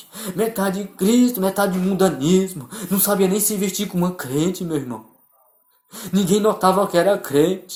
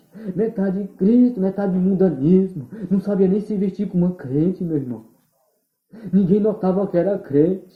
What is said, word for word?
Metade Cristo, metade mundanismo. Não sabia nem se vestir como uma crente, meu irmão. Ninguém notava que era crente.